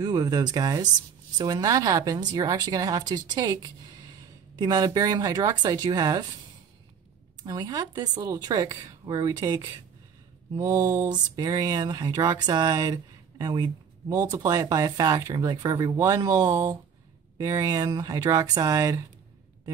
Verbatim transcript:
two of those guys. So when that happens, you're actually going to have to take the amount of barium hydroxide you have, and we have this little trick where we take moles barium hydroxide and we multiply it by a factor and be like, for every one mole barium hydroxide,